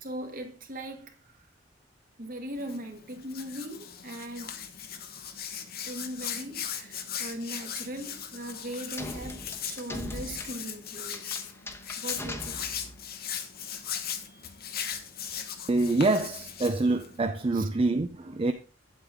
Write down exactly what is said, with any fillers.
So it's like very romantic movie and in very uh, natural uh, way they have shown the screenplays. What do you think? Uh, yes, absolu- absolutely.